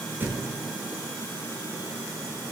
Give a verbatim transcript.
(no speech)